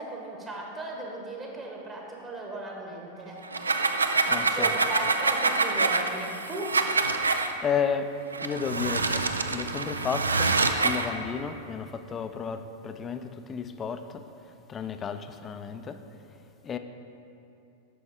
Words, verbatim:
ho cominciato e devo dire che lo pratico regolarmente. Ah, certo. Tu? Eh, io devo dire che l'ho sempre fatto, fin da bambino, mi hanno fatto provare praticamente tutti gli sport, tranne calcio stranamente. E